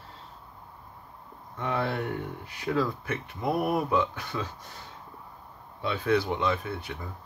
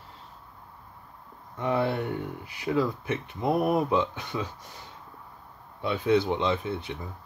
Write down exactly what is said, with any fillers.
I should have picked more, but life is what life is, you know.